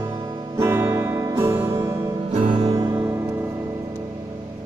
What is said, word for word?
(no speech)